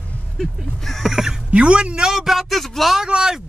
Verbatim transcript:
You wouldn't know about this vlog life,